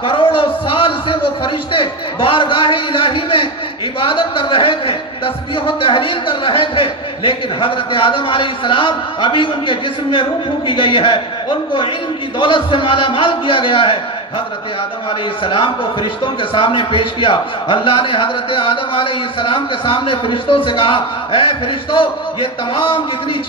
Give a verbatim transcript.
करोड़ों साल से वो फरिश्ते बारगाह इलाही में इबादत कर रहे थे, तस्बीह और तहलील कर रहे थे, लेकिन हजरत आदम अलैहिस्सलाम अभी उनके जिस्म में रूह फूंकी गई है, उनको इल्म की दौलत से माला माल किया गया है। हजरत आदम अलैहिस्सलाम को फरिश्तों के सामने पेश किया। अल्लाह ने हजरत आदम अलैहिस्सलाम के सामने फरिश्तों से कहा, ऐ फरिश्तों, ये तमाम जितनी